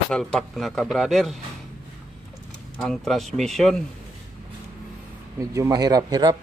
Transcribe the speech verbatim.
salpak na ka-brother. Ang transmission medyo mahirap-hirap.